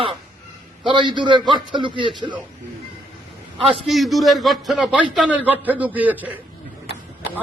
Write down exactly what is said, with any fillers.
তারা ইঁদুরের গর্তে লুকিয়েছিল, আজকে ইঁদুরের গর্তে না বাইতানের গর্তে লুকিয়েছে।